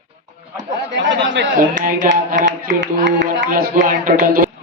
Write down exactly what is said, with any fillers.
पुन्हा एकदा खरा चेंडू वन प्लस वन टोटल